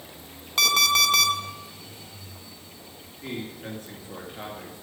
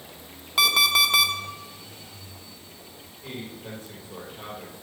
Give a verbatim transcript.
He, fencing to our topics,